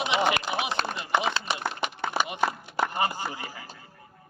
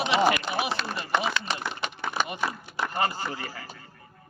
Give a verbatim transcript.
बहुत अच्छे, बहुत सुंदर, बहुत सुंदर, बहुत सुंदर। हम सूर्य हैं।